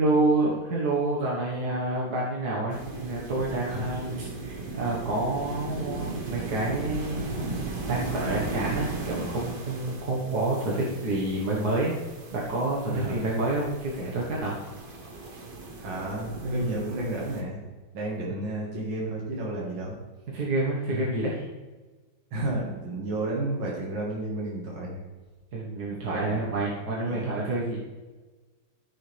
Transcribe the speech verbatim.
Hello, hello, dạo này à, bạn như nào ấy? Thì là tôi đang à, à, có mấy cái đang gọi là chán á, kiểu không, không không có sở thích gì mới mới. ấy. Bạn có sở thích gì mới mới không? Chia sẻ cho các nào. À, bây giờ cũng đang rảnh nè, đang định ờ, chơi game thôi chứ đâu làm gì đâu. Chơi game, á, chơi game gì đấy? Định vô đánh vài trận ranh liên minh điện thoại. Chơi game điện thoại, mày, ngoài chơi điện thoại chơi gì?